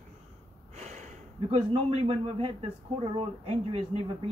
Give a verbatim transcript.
Because normally when we've had this korero, Andrew has never been